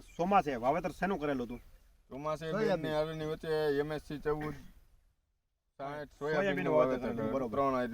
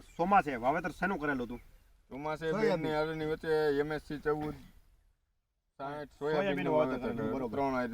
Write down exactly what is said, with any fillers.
ચોમાસે વાવેતર શેનું કરેલું હતું? ચોમાસે બેન ને આરની વચ્ચે એમએસસી ચૌદ સાઠ સોયાબીન વાવેતર કરેલું. બરોબર.